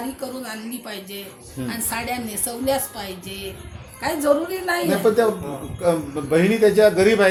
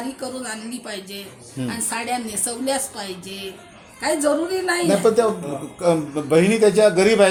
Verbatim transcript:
काही करून आणली पाहिजे आणि साड्या नेसवल्याच पाहिजे. काही जरुरी नाही. पण त्या बहिणी त्याच्या गरीब आहेत.